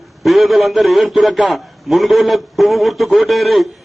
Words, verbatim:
పేదలందరూ ఏడుతురక్క మున్గోళ్ల పువ్వు గుర్తు కోటేరి